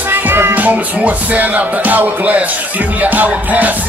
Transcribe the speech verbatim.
Every moment's more sad out the hourglass. Give me an hour pass.